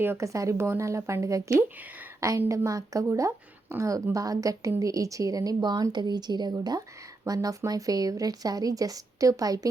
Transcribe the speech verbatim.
ఒకసారి బోనాల పండుగకి. అండ్ మా అక్క కూడా బాగా కట్టింది ఈ చీరని, బాగుంటుంది ఈ చీర కూడా. One of my favourite sari. Just piping